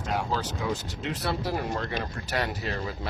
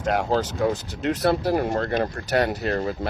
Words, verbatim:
that horse goes to do something, and we're going to pretend here with Matt.